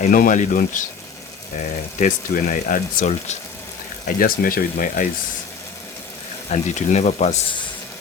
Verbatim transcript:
I normally don't uh, taste when I add salt. I just measure with my eyes and it will never pass